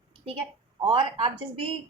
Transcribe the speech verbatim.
ठीक है। और आप जिस भी